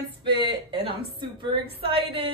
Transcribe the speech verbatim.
fit and I'm super excited.